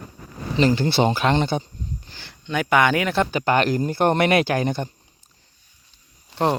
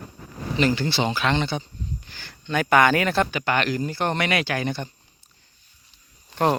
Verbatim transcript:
หนึ่งถึงสองครั้งนะครับในป่านี้นะครับแต่ป่าอื่นนี่ก็ไม่แน่ใจนะครับก็